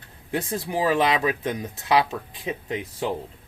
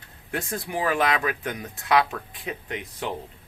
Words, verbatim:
This is more elaborate than the topper kit they sold.